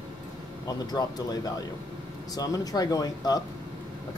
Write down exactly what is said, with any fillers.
on the drop delay value. So I'm going to try going up a